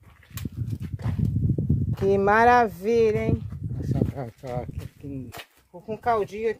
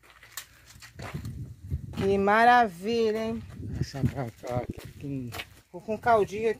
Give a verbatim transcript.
Que maravilha, hein? Essa cacá aqui. Com caldinho